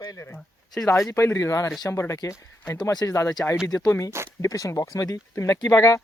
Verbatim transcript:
शशी दादाची पहिली रील राहणार आहे शंभर टक्के. आणि तुम्हाला शशी दादाची आय डी देतो मी डिस्क्रिप्शन बॉक्समध्ये, तुम्ही नक्की बघा.